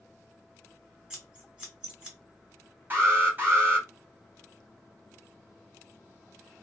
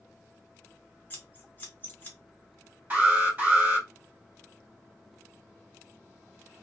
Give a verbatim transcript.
(no speech)